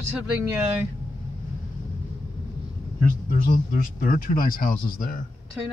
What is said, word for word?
relatively new. Here's, there's a, there's, there are two nice houses there.